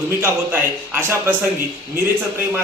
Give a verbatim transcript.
भूमिका होत आहे. अशा प्रसंगी मीरेचं प्रेम